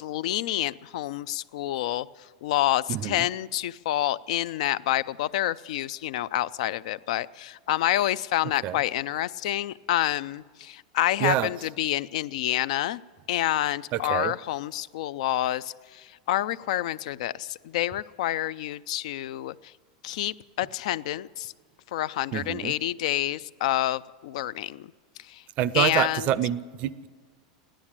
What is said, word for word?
lenient homeschool laws mm-hmm. tend to fall in that Bible Belt. There are a few, you know, outside of it, but um, I always found okay. that quite interesting. Um, I happen yeah. to be in Indiana, and okay. our homeschool laws, our requirements are this. They require you to keep attendance for one hundred eighty mm-hmm. days of learning. And by and that, does that mean you,